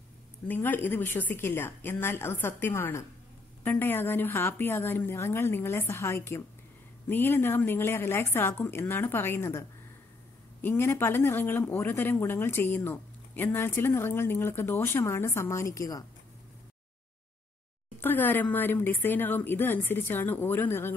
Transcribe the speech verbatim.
നിങ്ങൾ ഇത് വിശ്വസിക്കില്ല, എന്നാൽ അത് സത്യമാണ്. ഉത്കണ്ഠയാകാനും ഹാപ്പിയാകാനും നിറങ്ങൾ നിങ്ങളെ സഹായിക്കും. നീല നിറം നിങ്ങളെ റിലാക്സ് ആക്കും എന്നാണ് പറയുന്നത്. ഇങ്ങനെ പല നിറങ്ങളും ഓരോ തരം ഗുണങ്ങൾ ചെയ്യുന്നു. എന്നാൽ ചില നിറങ്ങൾ നിങ്ങൾക്ക് ദോഷമാണ് സമ്മാനിക്കുക. ചിത്രകാരന്മാരും ഡിസൈനറും ഇത് അനുസരിച്ചാണ് ഓരോ നിറങ്ങൾ